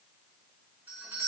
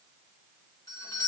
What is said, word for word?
(no speech)